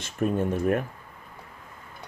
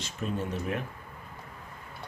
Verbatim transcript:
сприйняли ви.